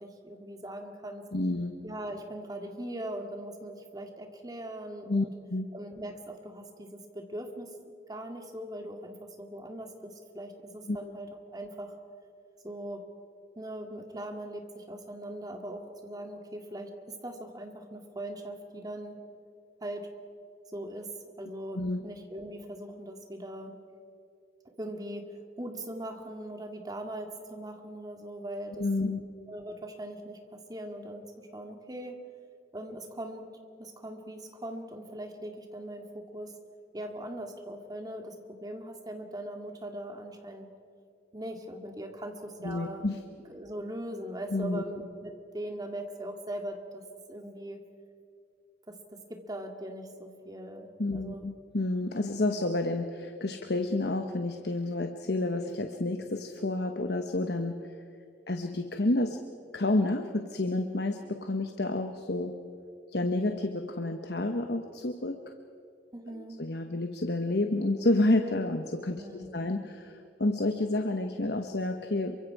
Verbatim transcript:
nicht irgendwie sagen kannst: Mhm. „Ja, ich bin grade hier“, und dann muss man sich vielleicht erklären und, Mhm. ähm, merkst auch, du hast dieses Bedürfnis gar nicht so, weil du auch einfach so woanders bist. Vielleicht ist es dann halt auch einfach so, ne, klar, man lebt sich auseinander, aber auch zu sagen: „Okay, vielleicht ist das auch einfach 'ne Freundschaft, die dann halt so ist.“ Also, Mhm. nicht irgendwie versuchen, das wieder irgendwie gutzumachen oder wie damals zu machen oder so, weil das, Mhm. äh, wird wahrscheinlich nicht passieren und dann zu schauen: „Okay, ähm, es kommt es kommt, wie es kommt und vielleicht lege ich dann meinen Fokus eher woanders drauf“, weil, ne, das Problem hast du ja mit deiner Mutter da anscheinend nicht und mit ihr kannst du's Ne. ja g so lösen, weißt du? Aber Mhm. mit denen, da merkst du ja auch selber, dass es irgendwie das das gibt da dir nicht so viel. Also Mhm, mhm. Es ist auch so bei den Gesprächen auch, wenn ich denen so erzähle, was ich als Nächstes vorhabe oder so, dann also, die können das kaum nachvollziehen und meist bekomme ich da auch so, ja, negative Kommentare auch zurück. Also, Mhm. so: „Ja, wie lebst du dein Leben?“ und so weiter und „so könnte ich nicht Mhm. sein.“ Und solche Sachen denke ich mir halt auch so: „Ja, okay“